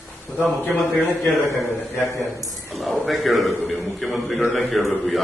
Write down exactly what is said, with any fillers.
ಮುಖ್ಯಮಂತ್ರಿಗಳನ್ನ ಕೇಳಬೇಕಾಗಿದೆ ಯಾಕೆ ಅಲ್ಲ, ಅವ್ರನ್ನೇ ಕೇಳಬೇಕು ನೀವು, ಮುಖ್ಯಮಂತ್ರಿಗಳನ್ನೇ ಕೇಳಬೇಕು.